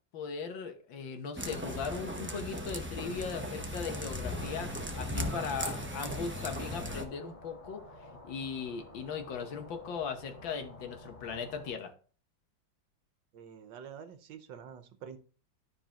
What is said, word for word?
poder, eh, no sé, jugar un, un jueguito de trivia acerca de geografía, así para ambos también aprender un poco y, y no, y conocer un poco acerca de, de nuestro planeta Tierra. Eh, dale, dale, sí, suena súper